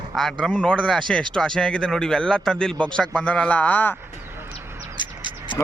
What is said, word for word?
ಆ ಡ್ರಮ್ ನೋಡಿದ್ರೆ ಆಸೆ ಎಷ್ಟು ಆಸೆ ಆಗಿದೆ ನೋಡಿ. ಇವೆಲ್ಲ ತಂದು ಇಲ್ಲಿ ಬೊಗ್ಸಕ್ಕೆ ಬಂದನಲ್ಲ